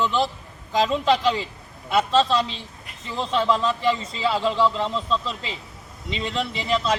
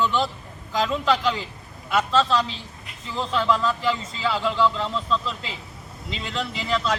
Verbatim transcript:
विरोधक काढून टाकावेत। आत्ताच आम्ही शिवसाहेबांना त्याविषयी आगळगाव ग्रामस्थातर्फे निवेदन देण्यात आले।